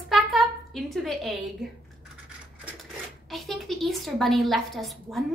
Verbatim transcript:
back up into the egg. I think the Easter Bunny left us one